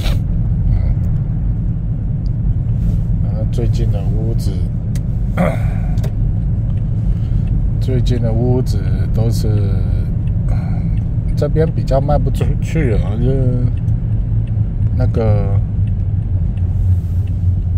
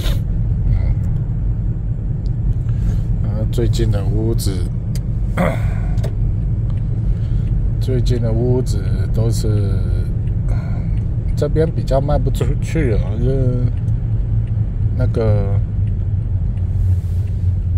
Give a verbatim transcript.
最近的屋子，最近的屋子都是这边比较卖不出去啊，就是那个